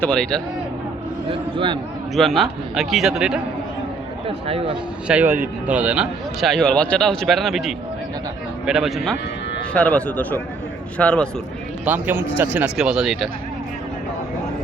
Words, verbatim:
পারে এটা জোয়ান জোয়ান না আর কি জাতের এটা শাহিওয়াল শাহিওয়াল ধরা যায় না শাহিওয়াল বাচ্চাটা হচ্ছে বেটা না বিটি বেটা বাছুর না সার বাছুর দর্শক সার বাছুর দাম কেমন কি চাচ্ছেন আজকে বাজারে এটা